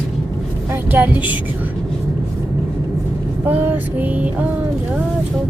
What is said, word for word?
Ha, geldik şükür. Bas bir anda çok